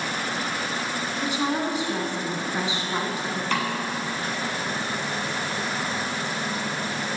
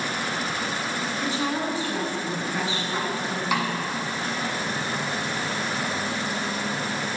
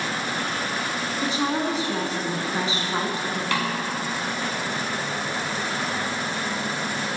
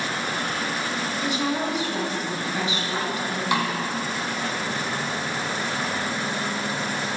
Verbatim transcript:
The child is dressed in a fresh white coat.